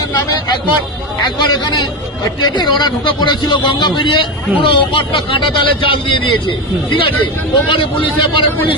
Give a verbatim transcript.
নামে একবার একবার এখানে টেটের ওরা ঢুকে পড়েছিল গঙ্গা পেরিয়ে পুরো ওপারটা কাঁটা তালে জাল দিয়ে দিয়েছে। ঠিক আছে, ওপারে পুলিশ এপারে পুলিশ।